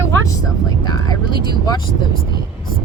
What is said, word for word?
I watch stuff like that. I really do watch those things.